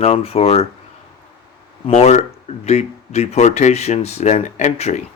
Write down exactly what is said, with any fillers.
known for more de- deportations than entry.